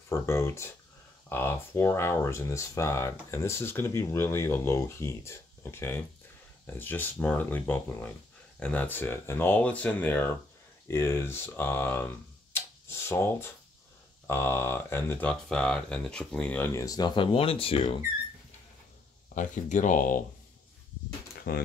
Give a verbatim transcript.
for about uh, four hours in this fat, and this is going to be really a low heat, okay? It's just smartly bubbling, and that's it. And all that's in there is um, salt uh, and the duck fat and the cipollini onions. Now, if I wanted to, I could get all